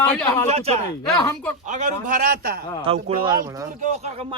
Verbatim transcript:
हमको अगर भरा था तब